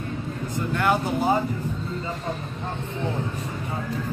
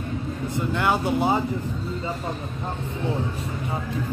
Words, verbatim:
So now the lodges meet up on the top floors.